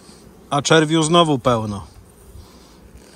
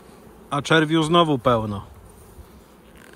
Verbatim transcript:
A czerwiu znowu pełno.